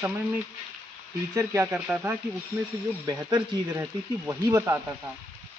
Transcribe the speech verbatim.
समय में टीचर क्या करता था कि उसमें से जो बेहतर चीज़ रहती थी वही बताता था।